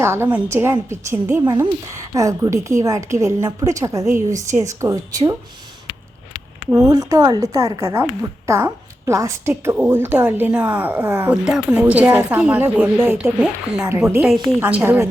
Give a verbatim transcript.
చాలా మంచిగా అనిపించింది. మనం గుడికి వాటికి వెళ్ళినప్పుడు చక్కగా యూజ్ చేసుకోవచ్చు. ఊలుతో అల్లుతారు కదా బుట్ట, ప్లాస్టిక్ ఊలుతో అల్లిన పూజా సామాగ్రి అయితే పెట్టుకున్నారు. బుట్ట అయితే ఇచ్చారు.